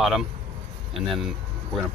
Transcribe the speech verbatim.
bottom, and then we're gonna